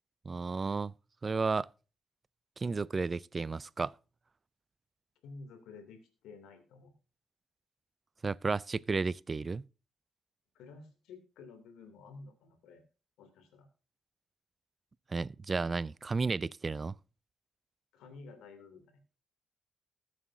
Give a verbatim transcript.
ああ、それは金属でできていますか？金属でできてないと思う。それはプラスチックでできている？プラスチックの部分もあんのかなこれ。もしかしたら。え、じゃあ何紙でできてるの？紙が大部分だね。